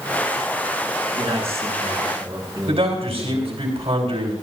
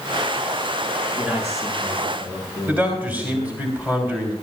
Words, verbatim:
Without you seem to be pondering